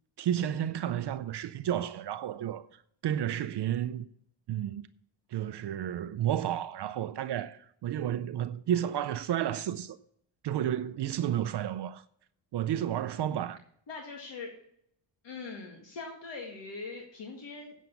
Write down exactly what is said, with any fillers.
提前先看了一下那个视频教学，然后我就跟着视频，嗯，就是模仿，然后大概我记得我我第一次滑雪摔了四次，之后就一次都没有摔跤过。我第一次玩的是双板，那就是，嗯，相对于平均